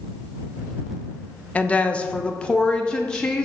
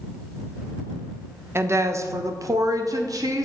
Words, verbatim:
And as for the porridge and cheese,